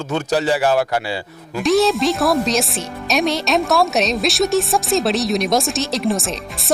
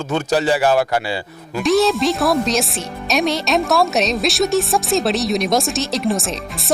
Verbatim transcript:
दूर चल जाएगा हवा खाने। B A, B com, B S C, M A, M com करें विश्व की सबसे बड़ी यूनिवर्सिटी इग्नू से।